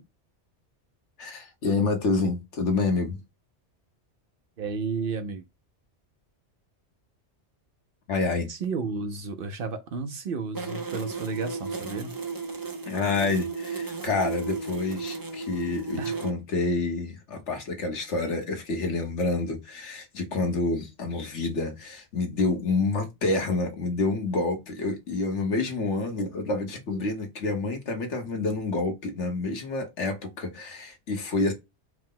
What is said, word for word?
E aí, Matheusinho, tudo bem, amigo? E aí, amigo? Ai, ai. Ansioso. Eu estava ansioso pela sua ligação, sabia? Ai, cara, depois que eu te contei a parte daquela história, eu fiquei relembrando de quando a Movida me deu uma perna, me deu um golpe. Eu- e eu, no mesmo ano, eu tava descobrindo que minha mãe também tava me dando um golpe na mesma época. E foi